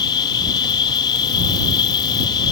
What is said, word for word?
(no speech)